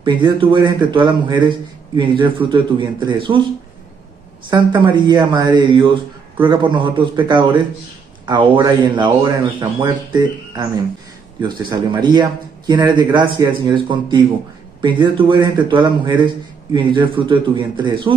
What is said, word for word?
Bendita tú eres entre todas las mujeres y bendito el fruto de tu vientre Jesús. Santa María, Madre de Dios, ruega por nosotros pecadores, ahora y en la hora de nuestra muerte. Amén. Dios te salve María, llena eres de gracia, el Señor es contigo. Bendita tú eres entre todas las mujeres y bendito el fruto de tu vientre Jesús.